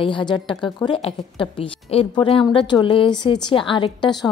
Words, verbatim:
এই হাজার টাকা করে এক একটা পিস। এরপরে আমরা চলে এসেছি আরেকটা